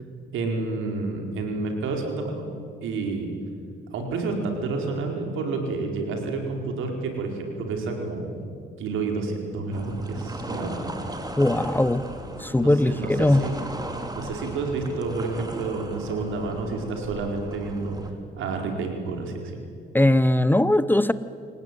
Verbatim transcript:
en, en mercado de segunda mano y a un precio bastante razonable por lo que llega a ser el computador que, por ejemplo, pesa como kilo y doscientos gramos, que es una, Wow, súper una cosa ligero. así. No sé si tú has visto, por ejemplo, en segunda mano, si estás solamente viendo a retail, por así decirlo. Eh, no, o sea,